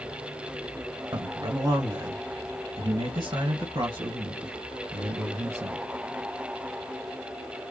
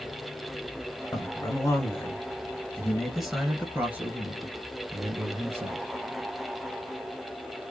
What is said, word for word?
Come right along then. And he made the sign of the cross over me, and then wrote himself.